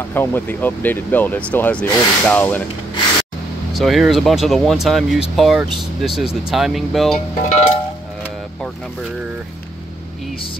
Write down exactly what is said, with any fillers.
Come with the updated belt. It still has the older style in it. So here's a bunch of the one-time use parts. This is the timing belt, uh, part number E C